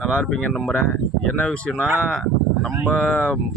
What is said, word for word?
நல்லா இருப்பீங்கன்னு நம்புகிறேன். என்ன விஷயம்னா, நம்ம